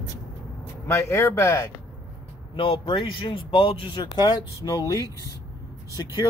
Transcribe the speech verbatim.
My airbag. No abrasions, bulges, or cuts. No leaks. Secure.